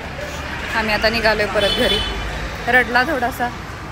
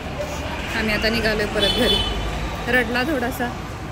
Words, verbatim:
आम्ही आता निघालोय परत घरी. रडला थोडासा